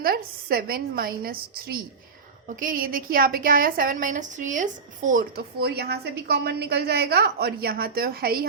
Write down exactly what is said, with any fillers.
अंदर seven minus three. Okay, ये देखिए यहाँ पे क्या आया, seven minus three is four, तो फोर यहाँ से भी कॉमन निकल जाएगा और यहाँ तो है ही